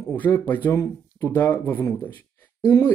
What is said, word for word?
уже пойдем туда вовнутрь. И мы